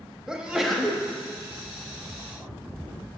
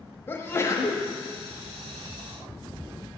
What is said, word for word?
(no speech)